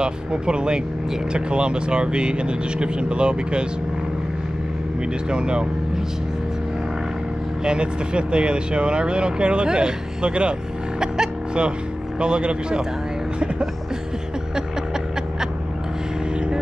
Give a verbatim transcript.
We'll put a link yeah. to Columbus R V in the description below because we just don't know. And it's the fifth day of the show, and I really don't care to look at it. Look it up. So, go look it up yourself.